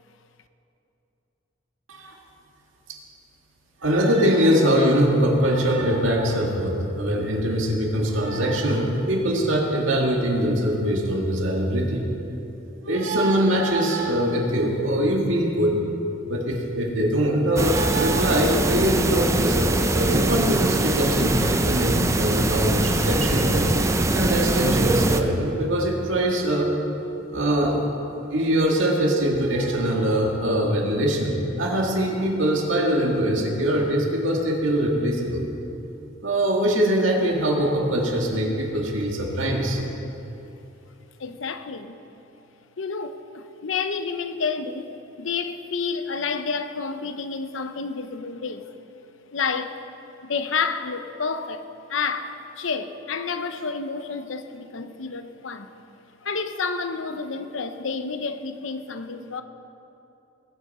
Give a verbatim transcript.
Another thing is how you know culture impacts self-worth. When intimacy becomes transactional, people start evaluating themselves based on desirability. If someone matches uh, with you, or you feel good, but if, if they don't uh, reply, then you notice uh, your confidence becomes involved uh, how much attention, and that's dangerous uh, because it tries uh, uh, your self-esteem to external uh, uh, validation. I have seen people spiral into insecurities because they feel replaceable, uh, which is exactly how hookup cultures make people feel sometimes. Exactly. You know, many women tell me they feel uh, like they are competing in some invisible race. Like they have to look perfect, act, chill, and never show emotions just to be considered fun. And if someone loses interest, they immediately think something's wrong.